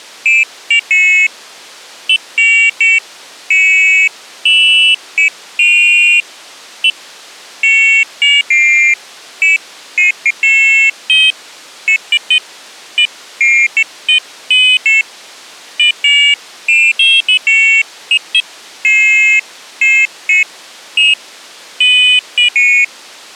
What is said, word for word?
(no speech)